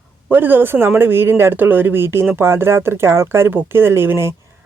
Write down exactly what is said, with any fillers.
ഒരു ദിവസം നമ്മുടെ വീടിൻ്റെ അടുത്തുള്ള ഒരു വീട്ടിൽ നിന്ന് പാതിരാത്രിക്ക് ആൾക്കാർ പൊക്കിയതല്ലേ ഇവനെ.